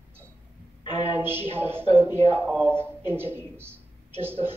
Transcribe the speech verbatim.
and she had a phobia of interviews, just the